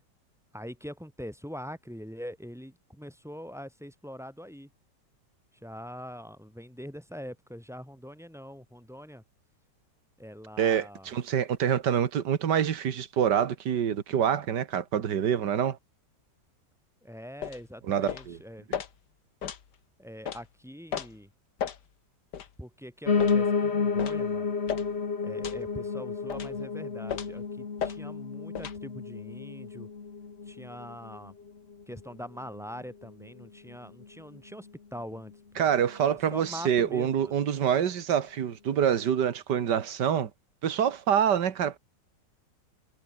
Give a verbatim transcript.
Aí o que acontece? O Acre, ele, é- ele começou a ser explorado aí. Já vem desde essa época. Já Rondônia não. Rondônia, É, ela. tinha um, ter- um terreno também muito, muito mais difícil de explorar do que, do que o Acre, né, cara? Por causa do relevo, não é não? É, Ou nada a exatamente. ver. É, é, aqui. Porque o que acontece? Aqui em Rondônia, mano. É, é, o pessoal zoa, mas é verdade. Aqui tinha muita tribo de índio. Tinha questão da malária também. Não tinha, não tinha, não tinha hospital antes. Cara, eu falo Era pra só você, mato um, mesmo, do- um mano. dos maiores desafios do Brasil durante a colonização, o pessoal fala, né, cara?